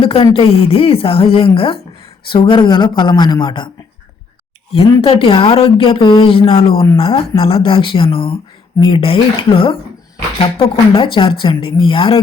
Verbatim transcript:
ఎందుకంటే ఇది సహజంగా షుగర్ గల ఫలం అన్నమాట. ఇంతటి ఆరోగ్య ప్రయోజనాలు ఉన్న నల్ల ద్రాక్షను మీ డైట్లో తప్పకుండా చేర్చండి. మీ ఆరోగ్య